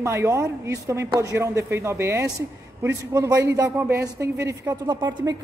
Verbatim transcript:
maior, isso também pode gerar um defeito no A B S, por isso que quando vai lidar com o A B S tem que verificar toda a parte mecânica.